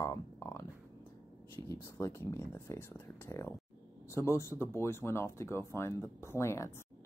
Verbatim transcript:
um, on. She keeps flicking me in the face with her tail. So most of the boys went off to go find the plants.